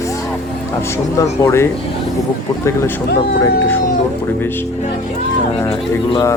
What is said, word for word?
আর সন্ধ্যার পরে উপভোগ করতে গেলে সন্ধ্যার পরে একটা সুন্দর পরিবেশ, এগুলা